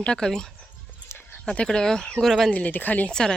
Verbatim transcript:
टाकावी. आता इकडं गोरा बांधलेली ती खाली चरा